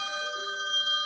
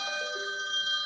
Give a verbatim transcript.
(no speech)